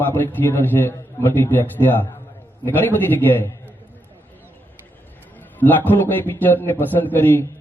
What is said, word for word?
આપણે થિયેટર છે, મલ્ટીપ્લેક્સ, ત્યાં ઘણી બધી જગ્યાએ લાખો લોકોએ પિક્ચરને પસંદ કરી